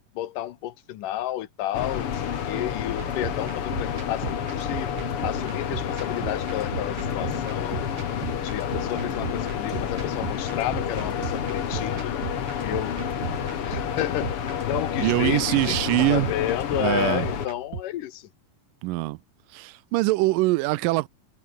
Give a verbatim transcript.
botar um ponto final e tal, não sei o quê, e o perdão também para assumir, assumir a responsabilidade pela, pela situação, de a pessoa fez uma coisa comigo, mas a pessoa mostrava que era uma pessoa cretina, eu não quis e eu ver, insisti, sabendo, é. É, então é isso. Não. Mas eu, eu, aquela